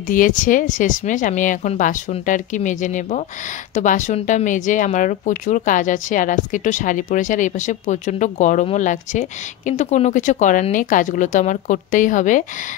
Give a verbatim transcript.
দিয়েছে শেষমেশ। আমি এখন বাসনটা আর কি মেজে নেব। তো বাসনটা মেজে আমার আরও প্রচুর কাজ আছে, আর আজকে একটু শাড়ি পরেছে, আর এই পাশে প্রচণ্ড গরমও লাগছে, কিন্তু কোনো কিছু করার নেই, কাজগুলো তো আমার করতেই হবে।